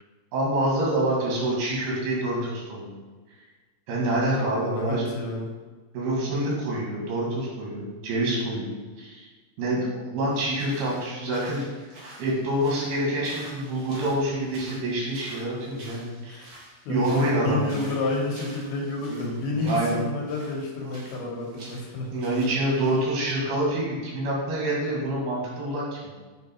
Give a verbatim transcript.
Ama hazır da var diyorsa o çiğ köfteyi Doritos koyuyor. Ya ne alaka abi? Abi aç- Evet ya. yok fındık koyuyor, Doritos koyuyor, ceviz koyuyor. Ne ulan çiğ köfte alt üstü zaten etli olması gereken şey full bulgurdan oluşuyor. Bir de işte değişik değişik şeyler atıyorsunuz yani. Evet, Yormayın ben bin adamı. yıldır aynı şekilde yiyorduk da bin Aynen. insan neden değiştirmeye karar verdik mesela. Yani içine Doritos şırkala fikri kimin aklına geldi ve bunu mantıklı bulan kim?